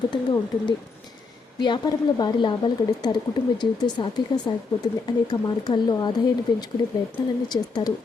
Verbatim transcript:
అద్భుతంగా ఉంటుంది. వ్యాపారంలో భారీ లాభాలు గడిస్తారు. కుటుంబ జీవితం సాఫీగా సాగిపోతుంది. అనేక మార్గాల్లో ఆదాయాన్ని పెంచుకునే ప్రయత్నాలన్నీ చేస్తారు.